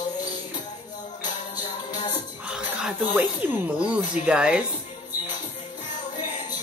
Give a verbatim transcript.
Oh God, the way he moves, you guys.